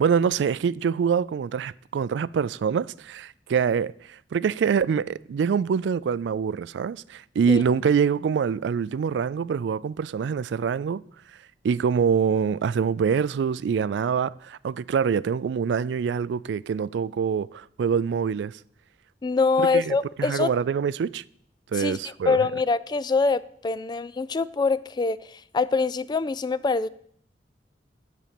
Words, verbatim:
Bueno, no sé, es que yo he jugado con otras, con otras personas que... Porque es que me- llega un punto en el cual me aburre, ¿sabes? Y Sí. nunca llego como al, al último rango, pero he jugado con personas en ese rango y como hacemos versus y ganaba. Aunque claro, ya tengo como un año y algo que, que no toco juegos móviles. No, eso, Porque, porque ajá, como eso ahora tengo mi Switch, sí, entonces sí, juego pero allá. mira que eso depende mucho porque al principio a mí sí me parece